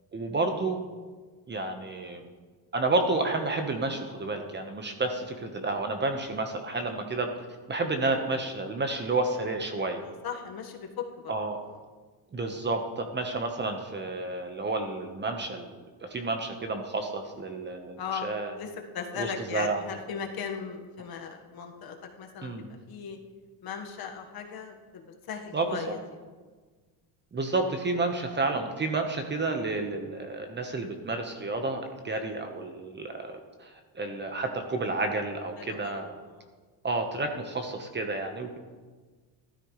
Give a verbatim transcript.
وبرضه يعني أنا برضه أحيانًا باحب المشي خُدي بالِك، يعني مش بس فكرة القهوة، أنا بامشي مثلًا أحيانًا لمّا كده باحب إن أنا أتمشى، المشي اللي هو السريع شوية. آه صح، المشي بيفُك برضه. آه، بالضبط، أتمشى مثلًا في اللي هو الممشى ال بيبقى في ممشى كده مخصص لل آه، للمشاة لسه كنت وسط هاسألك يعني هل زرع. في مكان في م في منطقتك مثلًا إمم. بيبقى في ممشى أو حاجة بت بتسهِّل آه شوية بالضبط. دي؟ بالضبط، في ممشى فعلًا، في ممشى كده ل لل الناس اللي بتمارس رياضة، الجري أو ال ال حتى ركوب العَجَل أو حلو كده. أوي، آه. آه، track مخصص كده يعني وب